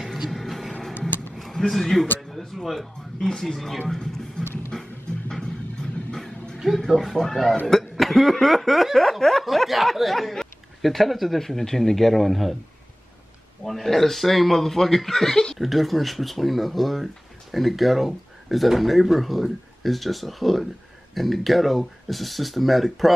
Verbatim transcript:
This is you, Brandon. This is what he sees in you. Get the fuck out of here. Get the fuck out of here. Yeah, tell us the difference between the ghetto and hood. They're the same motherfucking thing. The difference between the hood and the ghetto is that a neighborhood is just a hood, and the ghetto is a systematic problem.